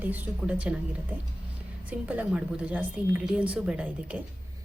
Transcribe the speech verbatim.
Taste ಕೂಡ ಚೆನ್ನಾಗಿರುತ್ತೆ. ಸಿಂಪಲಾಗಿ ಮಾಡ್ಬೋದು, ಜಾಸ್ತಿ ಇಂಗ್ರೀಡಿಯೆಂಟ್ಸು ಬೇಡ ಇದಕ್ಕೆ.